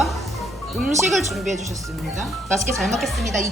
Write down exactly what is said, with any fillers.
음식을 준비해 주셨습니다. 맛있게 잘 먹겠습니다.